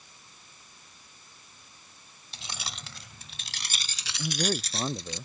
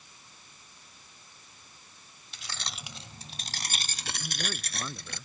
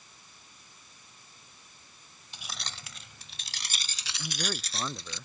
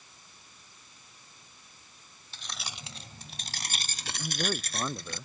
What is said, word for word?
I'm very fond of her.